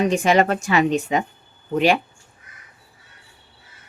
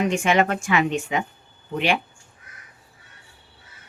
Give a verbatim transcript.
दिसायला पण छान दिसतात पुऱ्या.